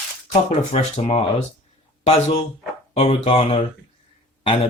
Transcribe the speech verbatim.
couple of fresh tomatoes, basil, oregano, and a